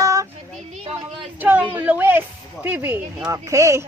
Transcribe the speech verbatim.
Chong Luis T V. Okay.